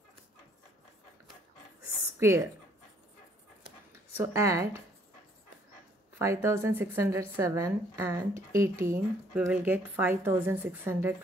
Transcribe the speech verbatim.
square. So add five thousand six hundred seven and eighteen, we will get five thousand six hundred